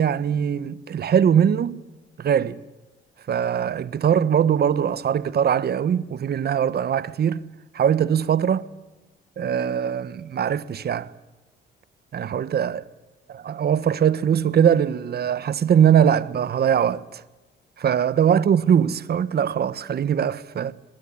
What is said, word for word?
يعني الحلو منه غالي. فالجيتار برضو برضو اسعار الجيتار عاليه قوي، وفي منها برضو انواع كتير. حاولت ادوس فتره، آم، معرفتش يعني. يعني حاولت اوفر شويه فلوس وكده لل... حسيت ان انا لا، هضيع وقت. فده وقت وفلوس، فقلت لا خلاص خليني بقى في